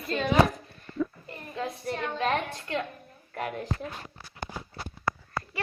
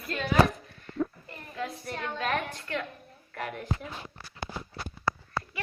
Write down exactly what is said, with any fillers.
çıkıyoruz. Göstereyim ben. Çıkıyorum kardeşim.